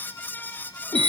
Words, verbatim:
(no speech)